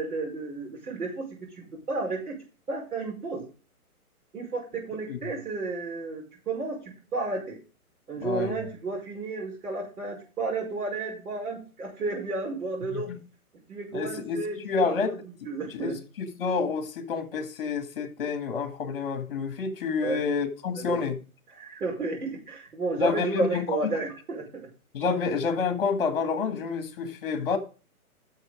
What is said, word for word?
Le, le, le seul défaut, c'est que tu ne peux pas arrêter, tu ne peux pas faire une pause. Une fois que tu es connecté, tu commences, tu ne peux pas arrêter. Un jour au moins, tu dois finir jusqu'à la fin, tu peux aller aux toilettes, boire un petit café, bien, boire de l'eau. Est-ce que tu arrêtes, est-ce que tu sors ou si ton P C s'éteigne ou un problème avec le Wi-Fi, tu es sanctionné. Oui, bon, j'avais un compte à Valorant, je me suis fait battre